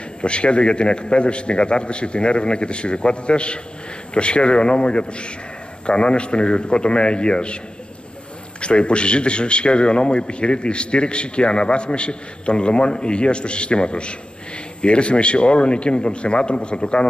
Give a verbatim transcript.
το σχέδιο για την εκπαίδευση, την κατάρτιση, την έρευνα και τις ειδικότητες, το σχέδιο νόμου για τους κανόνες στον ιδιωτικό τομέα υγείας. Στο υποσυζήτηση σχέδιο νόμου επιχειρείται η στήριξη και η αναβάθμιση των δομών υγείας του συστήματος. Η ρύθμιση όλων εκείνων των θεμάτων που θα το κάνουν